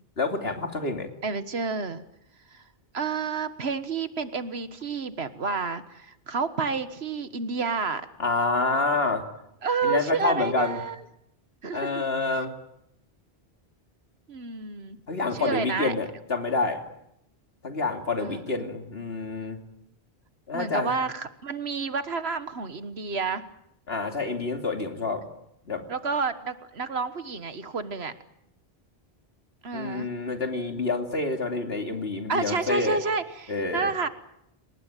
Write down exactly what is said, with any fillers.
แล้วคุณแอมครับชอบเพลงไหนแอดเวนเจอร์เอ่อเพลงที่เป็น เอ็ม วี ที่แบบว่าเขาไปที่อินเดียอ่าเอออันนี้ก็ชื่ออะไรนะชอบเหมือนกันเอ่ออืมทั้งอย่าง for ชื่อ the อะไรนะ weekend เนี่ยจำไม่ได้ทั้งอย่าง for เอ the อ weekend อืมน่าจะเหมือนกับว่ามันมีวัฒนธรรมของอินเดียอ่าใช่ เอ็ม ดี นั้นสวยดีผมชอบแบบแล้วก็นักนักร้องผู้หญิงอ่ะอีกคนหนึ่งอ่ะเออืมอมันจะมีบียอนเซ่ใช่ไหมในในเอ็มวีมีอ่าใช่บียอนเซ่ใช่ใช่ใช่เออนั่นแหละค่ะ